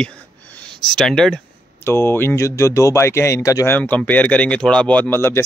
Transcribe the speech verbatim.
Standard. तो इन जो जो दो बाइकें हैं इनका जो है हम कंपेयर करेंगे थोड़ा बहुत, मतलब